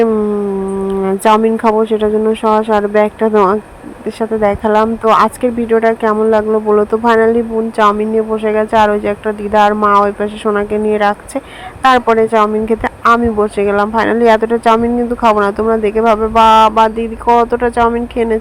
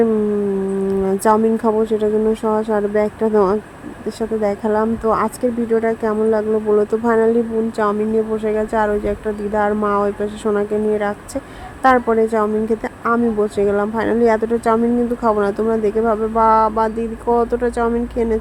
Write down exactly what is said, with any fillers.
Chowmein খাবো, সেটার জন্য সস আর ব্যাগটা তোমাদের সাথে দেখালাম। তো আজকের ভিডিওটা কেমন লাগলো বলো তো। ফাইনালি বোন চাউমিন নিয়ে বসে গেছে, আর ওই যে একটা দিদা আর মা ওই পাশে সোনাকে নিয়ে রাখছে, তারপরে চাউমিন খেতে আমি বসে গেলাম। ফাইনালি এতটা চাউমিন কিন্তু খাবো না, তোমরা দেখে ভাবে বা বা দিদি কতটা চাউমিন খেয়ে